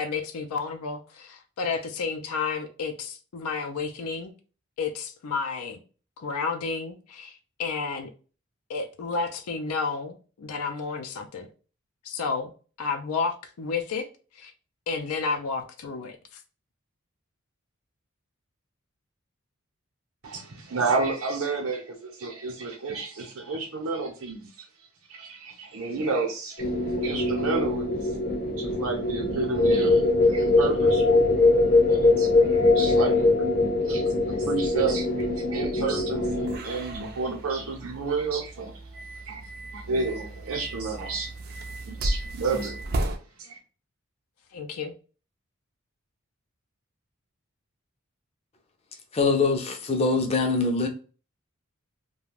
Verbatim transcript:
That makes me vulnerable. But at the same time, it's my awakening, it's my grounding, and it lets me know that I'm on something. So I walk with it, and then I walk through it. Nah, I, I learned that because it's a, it's a, it's an instrumental piece. I mean, you know, instrumental is just like the epitome of purpose. Just like the precept in purpose and before the purpose is real. So, yeah, instrumental. Love it. Thank you. For those, for those down in the lit.